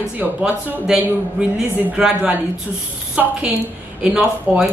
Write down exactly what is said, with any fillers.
into your bottle, then you release it gradually to suck in enough oil